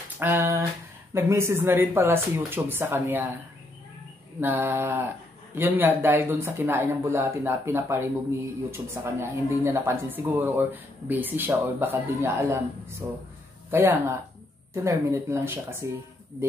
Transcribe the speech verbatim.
uh, nag-message na rin pala si YouTube sa kanya na yun nga, dahil dun sa kinain ng bulati na pinaparemove ni YouTube sa kanya, hindi niya napansin siguro or busy siya or baka di niya alam. So kaya nga, terminate lang siya kasi